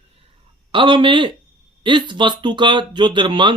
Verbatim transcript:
अब हमें इस वस्तु का जो द्रव्यमान